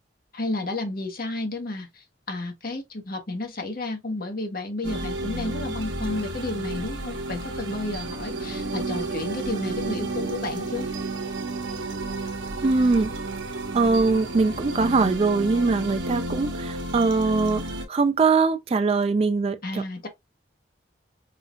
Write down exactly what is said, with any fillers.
Hay là đã làm gì sai để mà, à, cái trường hợp này nó xảy ra không? Bởi vì bạn bây giờ bạn cũng đang rất là băn khoăn về cái điều này, đúng hông? Bạn có từng bao giờ hỏi và trò chuyện cái điều này với người yêu cũ của bạn chưa? Ừm, ờ, mình cũng có hỏi rồi nhưng mà người ta cũng, ờ, không có trả lời mình rồi, À, kiểu chắc